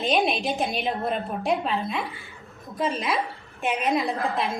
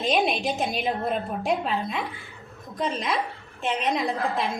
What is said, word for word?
நைட்டே தண்ணியில் ஊற போட்டு பாருங்கள் குக்கரில் தேவையான அளவுக்கு தண்ணி